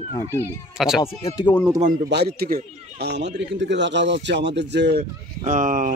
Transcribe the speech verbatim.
হ্যাঁ টিউলিপ। আচ্ছা, এর থেকে উন্নত মান বাইরের থেকে আমাদের এখান থেকে দেখা যাচ্ছে আমাদের যে